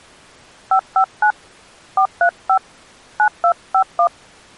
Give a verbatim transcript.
(no speech)